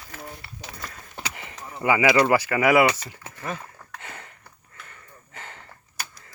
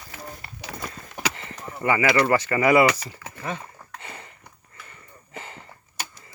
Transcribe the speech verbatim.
Ulan Erol Başkan helal olsun. Ha?